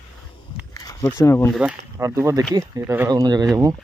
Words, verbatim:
বুঝছো না বন্ধুরা, আর দুবার দেখি এটা অন্য জায়গায় যাবো।